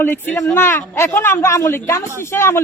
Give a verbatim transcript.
লিখছিলাম না, এখন আমরা আমলিক গান শেষে আমলিক